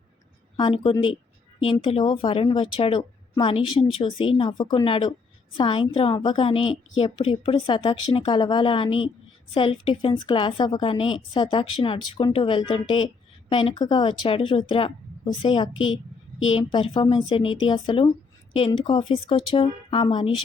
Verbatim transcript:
అనుకుంది. ఇంతలో వరుణ్ వచ్చాడు. మనీషను చూసి నవ్వుకున్నాడు. సాయంత్రం అవ్వగానే ఎప్పుడెప్పుడు శతాక్షిని కలవాలా అని సెల్ఫ్ డిఫెన్స్ క్లాస్ అవ్వగానే శతాక్షి నడుచుకుంటూ వెళ్తుంటే వెనుకగా వచ్చాడు రుద్ర. ఉసే అక్కి, ఏం పెర్ఫార్మెన్స్ నీది అసలు? ఎందుకు ఆఫీస్కి వచ్చావు? ఆ మనీష